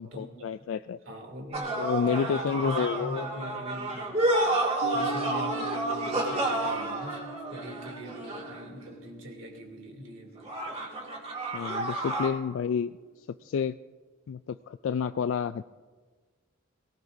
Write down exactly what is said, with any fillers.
तो right, right, right. हाँ, उन्हीं तो मेडिटेशन जो है वो अपने जीवन में हमेशा दिन को आगे लेके चलना चाहिए ना, कभी भी भी हमको अपने मतलब दिनचर्या के भी लिए लिए मान लो। हाँ, डिसिप्लिन भाई सबसे मतलब खतरनाक वाला है।